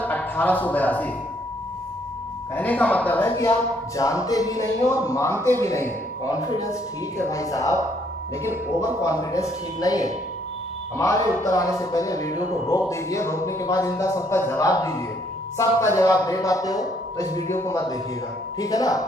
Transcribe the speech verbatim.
अठारह सौ बयासी। कहने का मतलब है कि आप जानते भी नहीं हो और मानते भी नहीं हो। कॉन्फिडेंस ठीक है भाई साहब, लेकिन ओवर कॉन्फिडेंस ठीक नहीं है। हमारे उत्तर आने से पहले वीडियो को रोक दीजिए, रोकने के बाद इनका सबका जवाब दीजिए। सबका जवाब दे पाते हो तो इस वीडियो को मत देखिएगा, ठीक है ना।